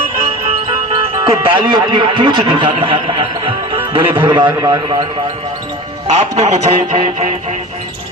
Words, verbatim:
को डाली अपनी पूंछ दिखाता, बोले भगवान आपने मुझे